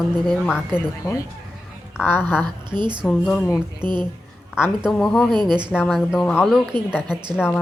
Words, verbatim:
মন্দিরের মাকে দেখুন, আহা কি সুন্দর মূর্তি। আমি তো মোহ হয়ে গেছিলাম, একদম অলৌকিক দেখাচ্ছিল আমার